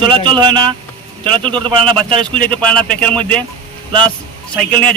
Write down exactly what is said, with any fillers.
চলাচল হয় না, চলাচল করতে পারে না, বাচ্চারা স্কুল যেতে পারে না প্যাকের মধ্যে, প্লাস সাইকেল নিয়ে